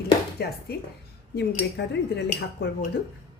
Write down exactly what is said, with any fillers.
ಜಾಸ್ತಿ ನಿಮ್ಗೆ ಬೇಕಾದರೂ ಇದರಲ್ಲಿ ಹಾಕ್ಕೊಳ್ಬೋದು.